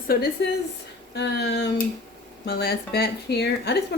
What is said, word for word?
So this is um my last batch here. I just want